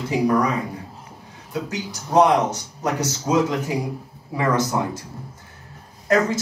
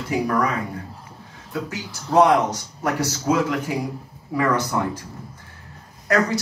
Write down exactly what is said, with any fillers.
meringue that beat Riles like a squirtleting merosite. Every